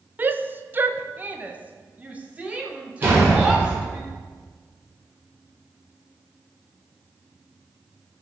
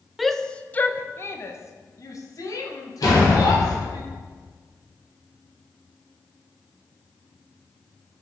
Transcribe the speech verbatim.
Mister Penis, you seem to watch the